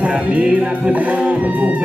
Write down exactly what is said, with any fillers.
Sa hirap at mga